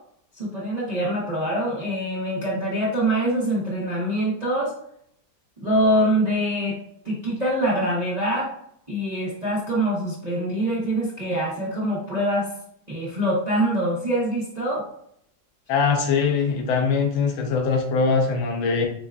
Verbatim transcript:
Suponiendo que ya me aprobaron, eh, me encantaría tomar esos entrenamientos donde te quitan la gravedad y estás como suspendida y tienes que hacer como pruebas eh, flotando. ¿Sí has visto? Ah, sí, y también tienes que hacer otras pruebas en donde